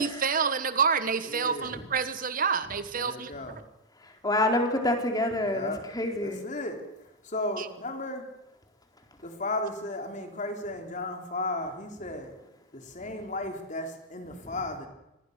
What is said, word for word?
fell in the garden. They fell from the presence of Yah. They fell from the garden. Wow, I never put that together. Yeah. That's crazy. That's it. So, remember, the Father said, I mean, Christ said in John five, he said, the same life that's in the Father